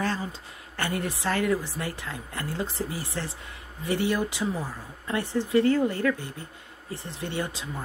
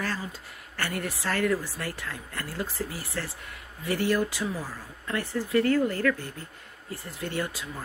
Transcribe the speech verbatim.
around, and he decided it was nighttime. And he looks at me, he says, video tomorrow. And I says, video later, baby. He says, video tomorrow.